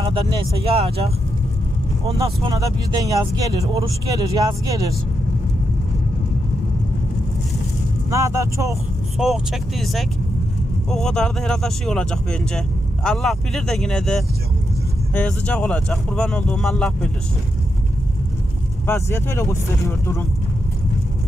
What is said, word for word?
kadar neyse yağacak. Ondan sonra da birden yaz gelir, oruç gelir, yaz gelir. Ne kadar çok soğuk çektiysek o kadar da herhalde şey olacak bence. Allah bilir de yine de sıcak olacak. He, sıcak olacak. Kurban olduğum Allah bilir. Vaziyet öyle gösteriyor durum.